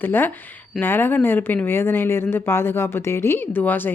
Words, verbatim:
நரக நெருப்பின் வேதனையிலிருந்து பாதுகாப்பு தேடி துவா செய்